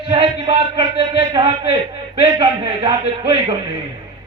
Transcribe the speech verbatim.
शहर की बात करते थे जहां पे बेगम है, जहां पे कोई गम नहीं है।